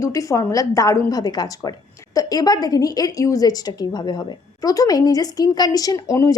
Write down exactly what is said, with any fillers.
দুটি ফর্মুলা দারুণভাবে কাজ করে। তো এবার দেখে নিই এর ইউজেজটা কীভাবে হবে। প্রথমে নিজের স্কিন কন্ডিশন অনুযায়ী